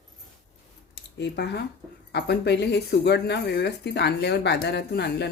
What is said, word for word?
हे पहा, आपण पहिले हे सुगड ना व्यवस्थित आणल्यावर बाजारातून आणलं